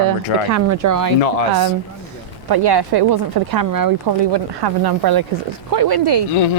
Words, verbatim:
camera dry. The camera dry. Not us. Um, but yeah, if it wasn't for the camera, we probably wouldn't have an umbrella because it's quite windy. Mm-hmm.